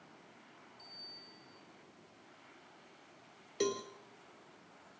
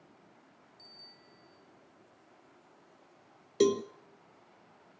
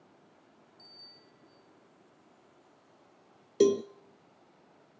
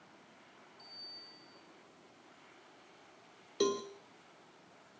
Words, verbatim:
(no speech)